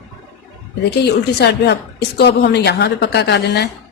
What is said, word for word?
देखिए ये उल्टी साइड पे, आप इसको अब हमने यहाँ पे पक्का कर लेना है।